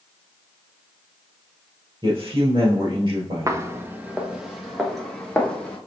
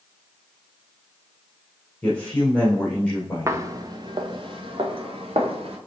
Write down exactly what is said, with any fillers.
Yet few men were injured by it.